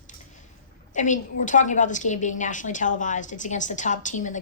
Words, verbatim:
I mean, we're talking about this game being nationally televised. It's against the top team in the